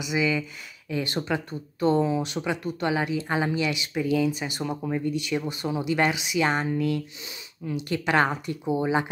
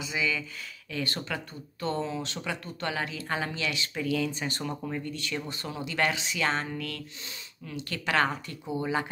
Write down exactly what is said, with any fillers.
e soprattutto, soprattutto alla, alla mia esperienza, insomma, come vi dicevo, sono diversi anni mh, che pratico la